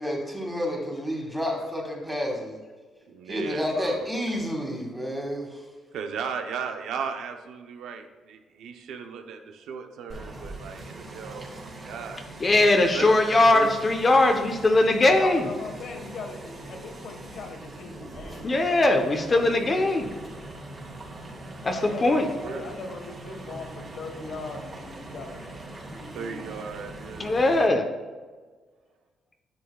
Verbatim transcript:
And two hundred because these drop fucking passes. He yeah. got that easily, man. Because y'all, y'all, y'all absolutely right. He should have looked at the short term, but like, you know, God. Yeah, the short yards, three yards, we still in the game. Yeah, we still in the game. That's the point. Thirty yards. Yeah.